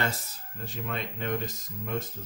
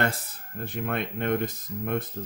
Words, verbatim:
As you might notice in most of